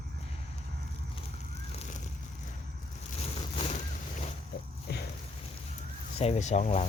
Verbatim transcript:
ใส่ไปสองหลัง